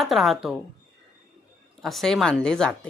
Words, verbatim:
राहतो असे मानले जाते.